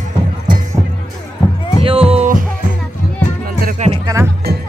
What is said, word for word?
Yuk, nanti kan